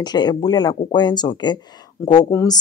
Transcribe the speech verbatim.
entle ebulala kukwenzo ke ngoku